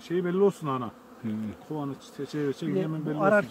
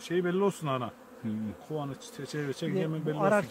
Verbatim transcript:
Şey belli olsun ana. Hmm. Kovanı çekeceğimin belli olsun.